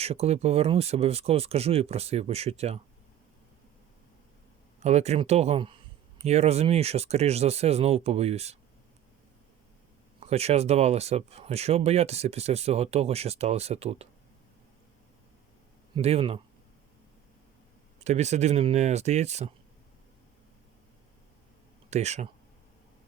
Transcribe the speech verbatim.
що коли повернусь, обов'язково скажу їй про свої почуття. Але крім того, я розумію, що, скоріш за все, знову побоюсь. Хоча, здавалося б, а чого боятися після всього того, що сталося тут? Дивно. Тобі це дивним не здається? Тиша.